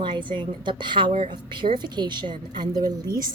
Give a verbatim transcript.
realizing the power of purification and the release